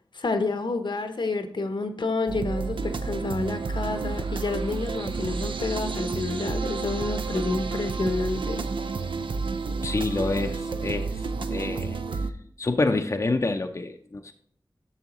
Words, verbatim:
Salía a jugar, se divertía un montón, llegaba súper cansado a la casa y ya los niños no tienen son pegados al celular, eso me parece impresionante. Sí, lo es. Es eh, súper diferente a lo que, no sé,